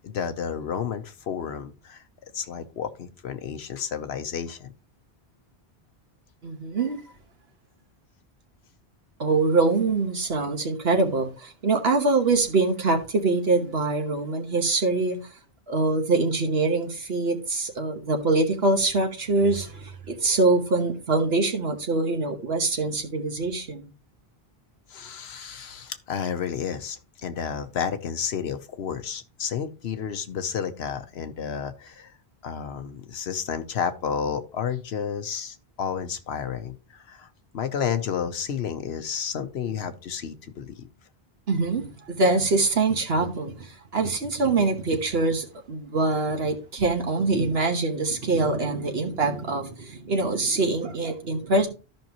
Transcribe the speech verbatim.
The, the Roman Forum, it's like walking through an ancient civilization. Hmm. Oh, Rome sounds incredible. You know, I've always been captivated by Roman history, uh, the engineering feats, uh, the political structures. It's so fun- foundational to, you know, Western civilization. Uh, it really is. And the Vatican City, of course, Saint Peter's Basilica and the um, Sistine Chapel are just awe inspiring. Michelangelo's ceiling is something you have to see to believe. Mm-hmm. The Sistine Chapel. I've seen so many pictures, but I can only imagine the scale and the impact of, you know, seeing it in person.